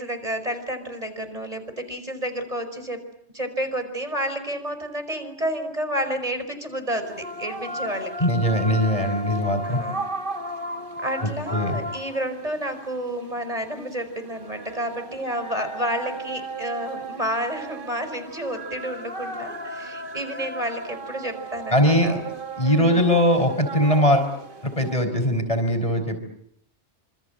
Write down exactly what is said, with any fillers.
దగ్గ తల్లిదండ్రుల దగ్గరనో, లేపోతే టీచర్స్ దగ్గరకో వచ్చి చెప్ చెప్పే కొద్దీ వాళ్ళకేమవుతుందంటే ఇంకా ఇంకా వాళ్ళని ఏడిపించబుద్దవుతది. ఏడిపించే వాళ్ళకి. నిజమే. నిజమే అండి. ఇది మాత్రం అట్లా ఓకే. ఇవి రెండు నాకు మా నాయనమ్మ చెప్పిందనమాట. కాబట్టి ఆహ్, వ వాళ్ళకి ఆహ్, మా మా నుంచి ఒత్తిడి ఉండకుండా ఇవి నేను వాళ్ళకెప్పుడు కానీ చెప్తాననమాట. ఈ రోజుల్లో ఒక చిన్న మార్పయితే వచ్చేసింది. కానీ మీరు చెప్